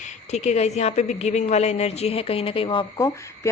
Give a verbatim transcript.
ठीक है गाइस, यहाँ पे भी गिविंग वाला एनर्जी है, कहीं ना कहीं वो आपको